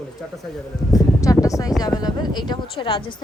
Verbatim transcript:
চারটা size available চারটা size available এটা হচ্ছে রাজস্থান